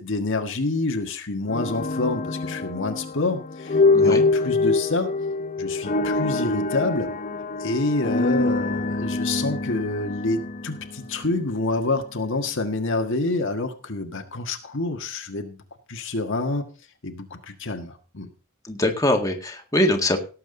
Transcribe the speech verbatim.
d'énergie, je suis moins en forme parce que je fais moins de sport, mais en Ouais. plus de ça, je suis plus irritable et heu, je sens que les tout petits trucs vont avoir tendance à m'énerver alors que, bah, quand je cours, je vais être beaucoup plus serein et beaucoup plus calme. Mmh. D'accord, oui. Oui, donc ça